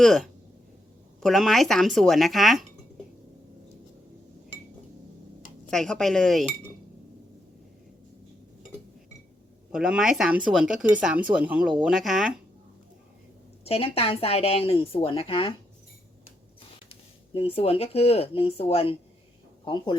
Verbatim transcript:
คือผลไม้สามส่วนนะคะใส่เข้าไปเลยผลไม้สามส่วนก็คือสามส่วนของโหลนะคะใช้น้ำตาลทรายแดงหนึ่งส่วนนะคะหนึ่งส่วนก็คือหนึ่งส่วนของผล